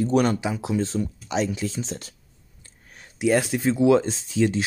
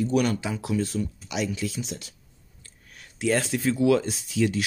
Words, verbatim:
Figuren und dann kommen wir zum eigentlichen Set. Die erste Figur ist hier die